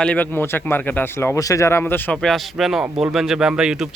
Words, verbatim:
আলিবাগ মৌচাক মার্কেটে আসলে অবশ্যই যারা আমাদের শপে আসবেন বলবেন যে ভাই আমরা ইউটিউব